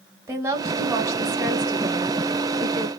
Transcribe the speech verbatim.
They loved to watch the stars together.